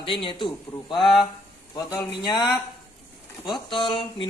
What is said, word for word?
Yaitu berupa botol minyak, botol minum